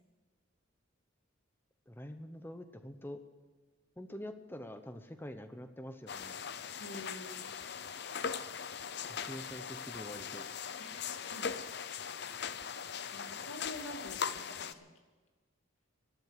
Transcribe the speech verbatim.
ドラえもんの道具って本当、本当にあったら多分世界なくなってますよね。うん。悪用されてすぐ終わりそう。最初になんて言ってたっけ？